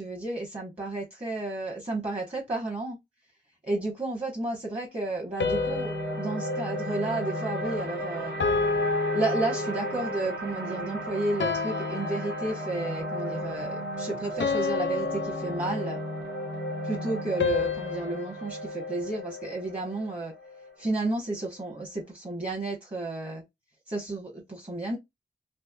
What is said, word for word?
je veux dire, et ça me paraît très, euh, ça me paraît très parlant. Et du coup, en fait, moi, c'est vrai que, bah, du coup, dans ce cadre-là, des fois, oui, alors, euh, là, là, je suis d'accord de, comment dire, d'employer le truc, une vérité fait, comment dire, euh, je préfère choisir la vérité qui fait mal, plutôt que le, comment dire, le mensonge qui fait plaisir, parce que, évidemment, euh, finalement, c'est sur son, c'est pour son bien-être, euh, ça, sur- pour son bien-être